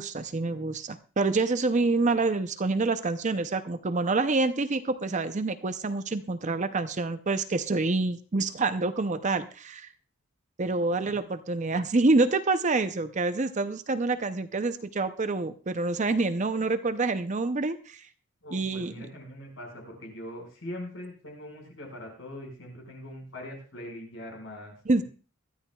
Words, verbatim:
gusta, sí me gusta. Pero yo eso soy muy mala escogiendo las canciones, o sea, como como no las identifico, pues a veces me cuesta mucho encontrar la canción, pues que estoy buscando como tal. Pero dale la oportunidad. Sí, ¿no te pasa eso? Que a veces estás buscando una canción que has escuchado, pero, pero no sabes ni el nombre, no recuerdas el nombre. Oh, pues mira que a Y mí no me pasa porque yo siempre tengo música para todo y siempre tengo un- varias playlists ya armadas.